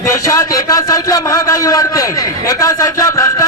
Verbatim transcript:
देशात एका साईडला महागाई वाढते, एका साईडला भ्रष्टाचार